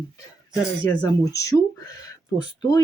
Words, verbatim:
Зараз я замочу, постою.